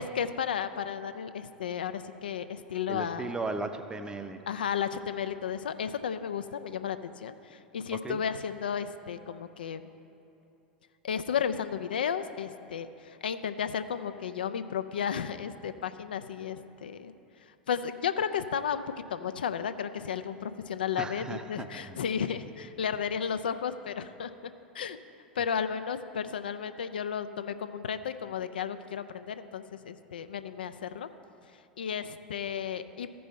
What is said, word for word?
que es para, para dar el, este, ahora sí que estilo, el a, estilo al H T M L. Ajá, al H T M L y todo eso. Eso también me gusta, me llama la atención. Y sí okay. estuve haciendo este, como que... Estuve revisando videos este, e intenté hacer como que yo mi propia este, página así, este... Pues yo creo que estaba un poquito mocha, ¿verdad? Creo que si algún profesional la ve, sí, le arderían los ojos, pero... Pero al menos personalmente yo lo tomé como un reto y como de que algo que quiero aprender, entonces este, me animé a hacerlo. Y, este, y